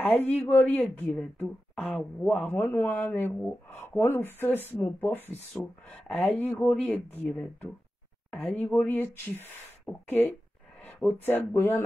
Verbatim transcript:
ayi gori egiredo awo ahonu amewo wonu face mo bofiso ayi gori egiredo ayi gori chief okay otegbo